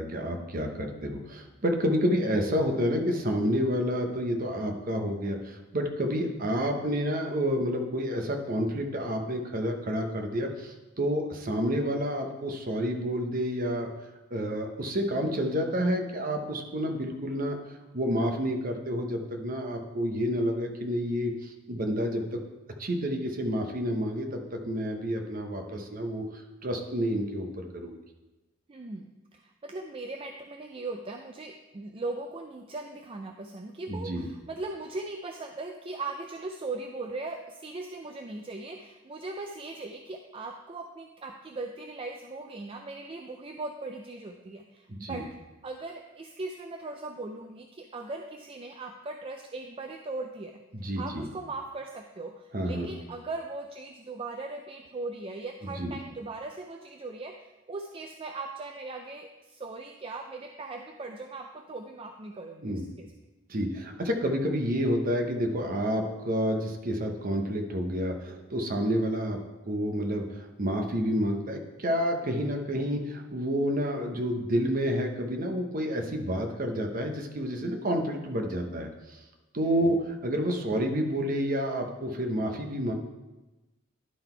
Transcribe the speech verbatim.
कि आप क्या करते हो। बट कभी-कभी ऐसा होता है ना कि सामने वाला तो ये तो आपका हो गया, बट कभी आपने ना अ, मतलब कोई ऐसा कॉन्फ्लिक्ट आपने खड़ा खड़ा कर दिया, तो सामने वाला आपको सॉरी बोल दे या अ, उससे काम चल जाता है कि आप उसको ना बिल्कुल ना वो माफ़ नहीं करते हो जब तक ना आपको ये ना लगा कि नहीं ये बंदा जब तक अच्छी तरीके से माफ़ी ना माँगे तब तक मैं भी अपना वापस ना वो ट्रस्ट नहीं इनके ऊपर करूँगी। हुँ। मतलब मेरे मैटर में ना ये होता है, मुझे लोगों को नीचा नहीं दिखाना पसंद कि वो, जी, मतलब मुझे नहीं पसंद है कि आगे चलो सॉरी बोल रहे हैं, सीरियसली मुझे नहीं चाहिए। मुझे बस ये चाहिए कि आपको अपनी आपकी गलती रियलाइज़ हो गई ना, मेरे लिए वो ही बहुत बड़ी चीज़ होती है। जी, बट अगर इस केस में मैं थोड़ा-सा बोलूँगी कि अगर किसी ने आपका ट्रस्ट एक बारी तोड़ दिया है, जी, आप जी। उसको माफ़ कर सकते हो। हाँ, हाँ। लेकिन अगर वो चीज़ दोबारा रिपीट हो रही है या थर्ड जी, टाइम दोबारा से वो चीज़ हो रही है, उस केस में आप चाहे मेरे आगे सॉरी क्या, मेरे पैर भी पड़ जाओ, मैं आपको तो भी माफ़ नहीं करूँगी हुँ, उस केस में। जी। अच्छा कभी-कभी ये होता है कि देखो आपका जिसके साथ कॉन्फ्लिक्ट हो गया, तो सामने वाला आपको मतलब माफ़ी भी माँगता है। क्या कहीं न कहीं वो ना जो दिल में है कभी ना वो कोई ऐसी बात कर जाता है जिसकी वज़ह से ना कॉन्फ्लिक्ट बढ़ जाता है। तो हुँ। अगर वो सॉरी भी बोले या आपको फिर माफ़ी भी मा